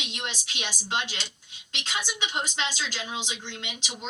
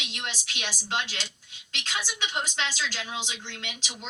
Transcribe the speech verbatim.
U S P S budget because of the Postmaster General's agreement to work